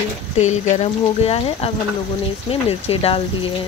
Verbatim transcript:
तेल गरम हो गया है। अब हम लोगों ने इसमें मिर्चे डाल दिए हैं।